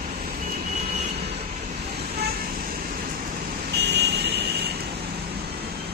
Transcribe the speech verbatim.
(no speech)